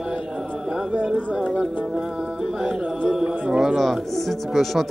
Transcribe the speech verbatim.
Voilà, si tu peux chanter.